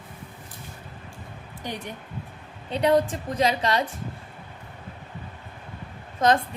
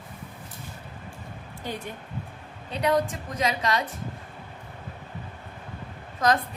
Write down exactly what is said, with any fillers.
এই যে এটা হচ্ছে পূজার কাজ। ফার্স্ট